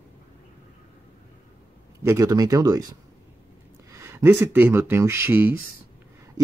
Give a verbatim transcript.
E aqui eu também tenho dois. Nesse termo eu tenho x